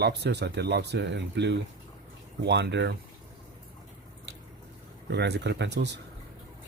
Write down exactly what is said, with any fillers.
Lobsters are the lobster and blue wonder organizer color pencils.